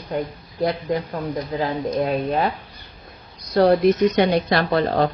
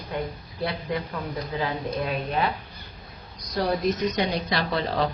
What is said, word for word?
I get them from the veranda area. So this is an example of